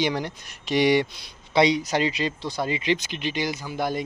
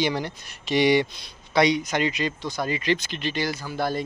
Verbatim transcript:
ये मैंने कि कई सारी ट्रिप, तो सारी ट्रिप्स की डिटेल्स हम डालेंगे।